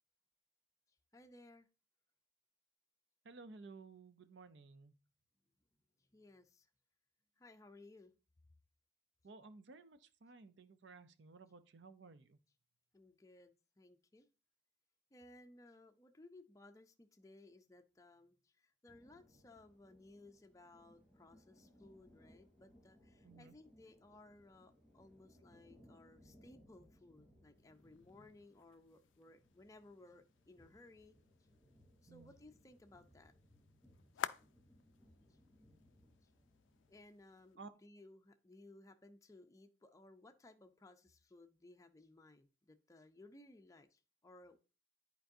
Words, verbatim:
Hi there. Hello, hello. Good morning. Yes. Hi, how are you? Well, I'm very much fine. Thank you for asking. What about you? How are you? I'm good, thank you. And uh, what really bothers me today is that um, there are lots of uh, news about processed food, right? But uh, I Mm-hmm. think they are uh, almost like our staple food, like every morning or we're, we're, whenever we're in a hurry. So, what do you think about that? And um, Uh, do you ha- do you happen to eat or what type of processed food do you have in mind that uh, you really like, or